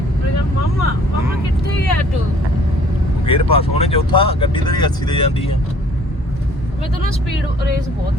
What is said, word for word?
ਮਾਮਾ ਮਾਮਾ ਕਿੱਥੇ ਗਿਆ ਆਟੋ ਗੇਅਰ ਪਾਸ ਹੋਣੇ ਚੌਥਾ ਗੱਡੀ ਤੇਰੀ ਅੱਸੀ ਤੇ ਜਾਂਦੀ ਆ ਮੈਂ ਤਾਂ ਨਾ ਸਪੀਡ ਰੇਸ ਬਹੁਤ